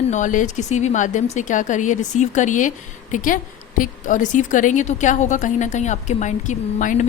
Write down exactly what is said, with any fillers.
Knowledge किसी भी माध्यम से क्या करिए, रिसीव करिए, ठीक है, ठीक। और रिसीव करेंगे तो क्या होगा, कहीं ना कहीं आपके माइंड की माइंड